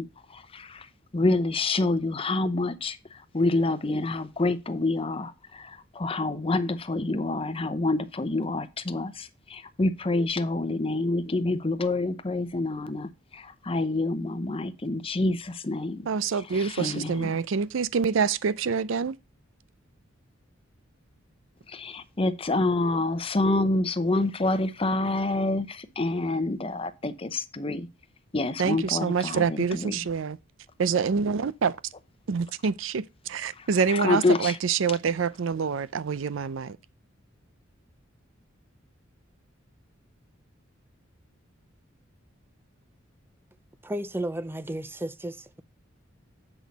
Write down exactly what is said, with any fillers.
really show you how much we love you and how grateful we are for how wonderful you are and how wonderful you are to us. We praise your holy name. We give you glory and praise and honor. I yield my mic in Jesus' name. That was so beautiful, Amen. Sister Mary. Can you please give me that scripture again? It's uh, Psalms one forty-five, and uh, I think it's three. Yes. Thank you so much for that beautiful share. Is there anyone else? Thank you. Is there anyone else that would like to share what they heard from the Lord? I will yield my mic. Praise the Lord, my dear sisters.